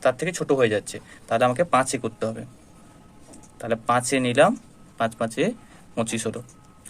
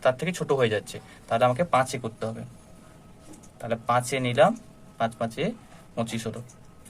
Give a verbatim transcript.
তার থেকে ছোট হয়ে যাচ্ছে, তাহলে আমাকে পাঁচে করতে হবে। তাহলে পাঁচে নিলাম, পাঁচ পাঁচে পঁচিশ হলো।